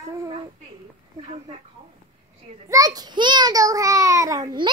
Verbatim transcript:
The candle had a